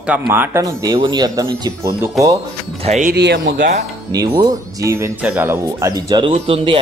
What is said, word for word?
ఒక్క మాటను దేవుని యొద్ద నుంచి పొందుకో, ధైర్యముగా నీవు జీవించగలవు. అది జరుగుతుంది.